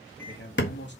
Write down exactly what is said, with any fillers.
They have almost